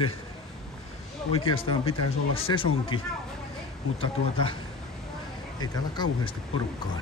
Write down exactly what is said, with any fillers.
Oikeastaan pitäisi olla sesonki, mutta tuota, ei täällä kauheasti porukkaa.